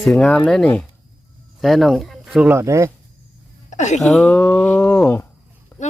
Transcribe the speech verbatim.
สวยงามเลยนี่ใช่น้องสุกหลอดเด้โอ้